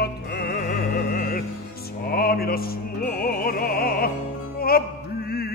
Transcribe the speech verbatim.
Samina suora